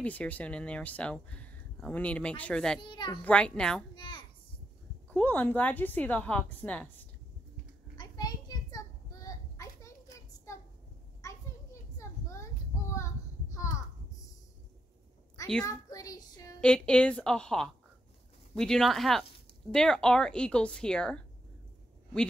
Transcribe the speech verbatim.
babies here soon in there, so uh, we need to make sure that right now. Nest. Cool, I'm glad you see the hawk's nest. I think it's a bird. I think it's the. I think it's a bird or hawks. I'm you, not pretty sure. It is a hawk. We do not have. There are eagles here. We do